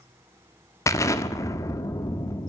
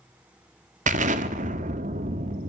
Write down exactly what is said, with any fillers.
(no speech)